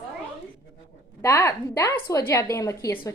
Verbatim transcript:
That, that's what Diadema Kiss